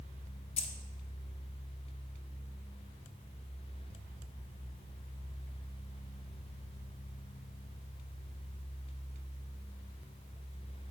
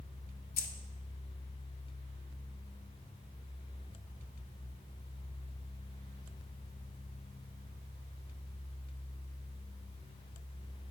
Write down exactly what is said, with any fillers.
(no speech)